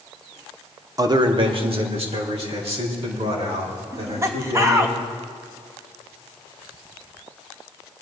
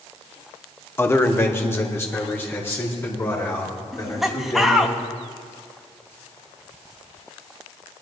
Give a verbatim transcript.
Other inventions and discoveries have since been brought out that are truly